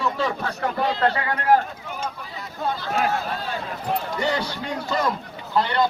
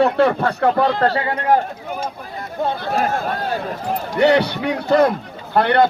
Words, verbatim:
Doktor Toshkapol tashlaganiga besh ming so'm xayrat